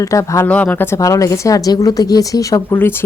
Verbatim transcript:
এটা ভালো, আমার কাছে ভালো লেগেছে। আর যেগুলোতে গিয়েছি সবগুলোই ছিল